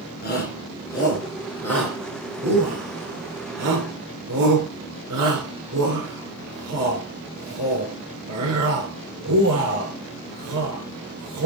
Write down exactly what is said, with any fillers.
(no speech)